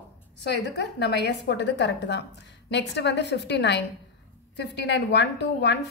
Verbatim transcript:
So இதுக்கு நம்ம S போட்டது கரெக்டு தான். நெக்ஸ்ட்டு வந்து fifty nine fifty nine one two one